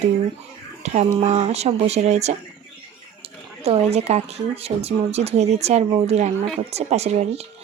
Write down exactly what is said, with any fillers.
ঠাম্মা সব বসে রয়েছে। তো এই যে কাকি সবজি মবজি ধুয়ে দিচ্ছে আর বৌদি রান্না করছে পাশের বাড়ির।